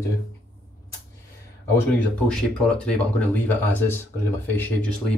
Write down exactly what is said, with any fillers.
I was going to use a post shave product today, but I'm going to leave it as is. I'm going to do my face shave, just leave